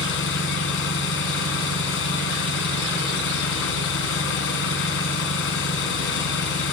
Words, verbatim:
(no speech)